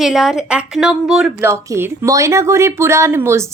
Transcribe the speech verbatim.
জেলার এক নম্বর ব্লকের ময়নাগড়ে পুরান মসজিদ